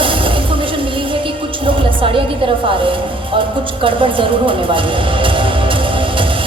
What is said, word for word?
Information मिली है कि कुछ लोग लसाड़िया की तरफ आ रहे हैं और कुछ गड़बड़ ज़रूर होने वाली है।